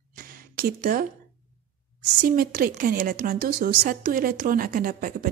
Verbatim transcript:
kita simetrikkan elektron tu, so satu elektron akan dapat kepada